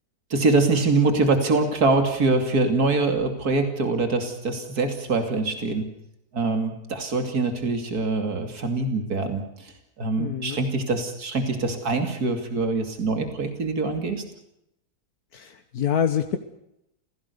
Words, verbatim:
Dass ihr das nicht in die Motivation klaut für für neue, äh, Projekte oder dass dass Selbstzweifel entstehen. Ähm, das sollte hier natürlich, äh, vermieden werden. Ähm, Mhm. schränkt dich das schränkt dich das ein für für jetzt neue Projekte, die du angehst? Ja, also ich bin